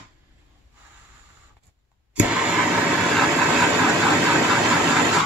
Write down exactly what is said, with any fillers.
(no speech)